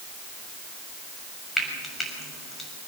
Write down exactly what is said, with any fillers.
(no speech)